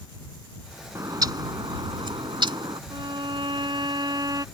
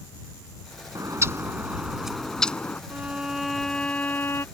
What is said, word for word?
(no speech)